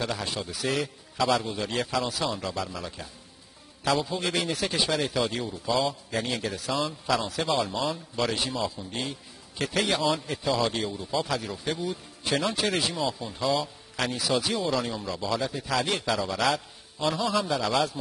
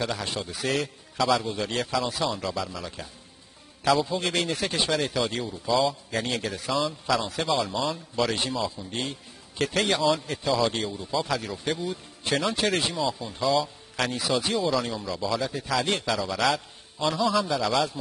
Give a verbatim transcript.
هشتصد و هشتاد و سه خبرگزاری فرانسه آن را برملا کرد. توافقی بین سه کشور اتحادیه اروپا یعنی انگلستان، فرانسه و آلمان با رژیم آخوندی که طی آن اتحادیه اروپا پذیرفته بود چنانچه رژیم آخوندها غنیسازی اورانیوم را به حالت تعلیق درآورد، آنها هم در عوض